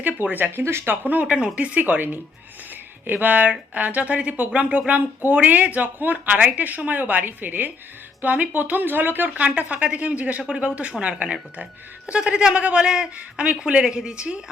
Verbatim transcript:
থেকে পড়ে যাক, কিন্তু তখনও ওটা নোটিসই করেনি। এবার যথারীতি প্রোগ্রাম টোগ্রাম করে যখন আড়াইটের সময় ও বাড়ি ফেরে, তো আমি প্রথম ঝলকে ওর কানটা ফাঁকা দেখে আমি জিজ্ঞাসা করি, বাবু তো সোনার কানের কোথায়? তো যথারীতি আমাকে বলে, আমি খুলে রেখে দিয়েছি,